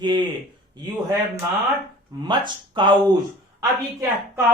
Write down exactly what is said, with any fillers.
ये you have not much cause. अब ये क्या